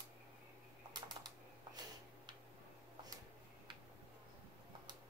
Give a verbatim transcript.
(no speech)